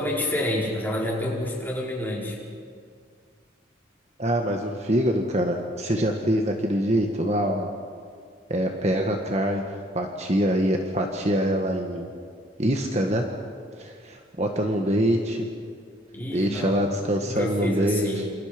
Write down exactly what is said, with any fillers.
diferente, mas ela já tem um gosto predominante. Ah, mas o fígado, cara, você já fez daquele jeito lá, ó. É, pega a carne, fatia aí, fatia ela em isca, né? Bota no leite, Ih, Deixa não, lá nunca descansando no fiz leite. assim.